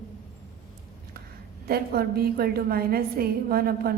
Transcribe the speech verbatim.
Therefore, b equal to minus a one upon